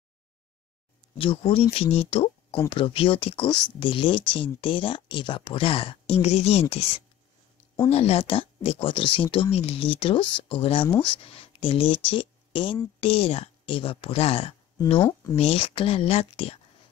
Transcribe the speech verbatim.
Yogur infinito con probióticos de leche entera evaporada. Ingredientes: una lata de cuatrocientos mililitros o gramos de leche entera evaporada, no mezcla láctea.